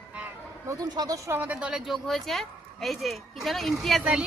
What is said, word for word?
নতুন সদস্য আমাদের দলে যোগ হয়েছে, এই যে কি জানো ইমতিয়াজ আলী।